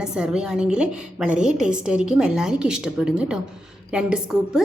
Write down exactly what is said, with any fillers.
Serve ചെയ്യുകയാണെങ്കിൽ വളരെ taste ആയിരിക്കും, എല്ലാവർക്കും ഇഷ്ടപ്പെടും കേട്ടോ. രണ്ട് സ്കൂപ്പ്